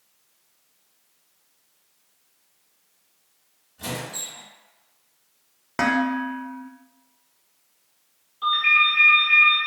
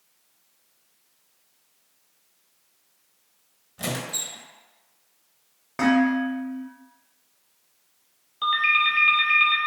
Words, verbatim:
(no speech)